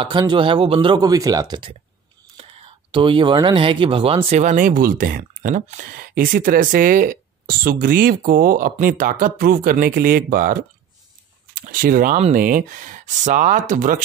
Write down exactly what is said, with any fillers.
माखन जो है वो बंदरों को भी खिलाते थे। तो ये वर्णन है कि भगवान सेवा नहीं भूलते हैं, है ना। इसी तरह से सुग्रीव को अपनी ताकत प्रूव करने के लिए एक बार श्री राम ने सात वृक्ष